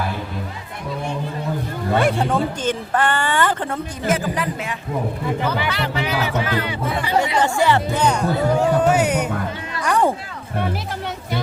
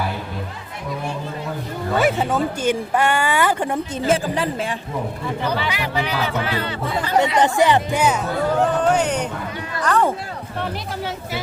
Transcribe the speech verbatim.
โอ้ยขนมจีนป้าขนมจีนแม่กำนันแม่เอามาไปเลยเป็นตาแซ่บแท้โอ้ยเอ้าตอนนี้กำลังจะ